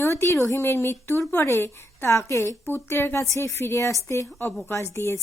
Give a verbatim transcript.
নিয়তি রহিমের মৃত্যুর পরে তাকে পুত্রের কাছে ফিরে আসতে অবকাশ দিয়েছে।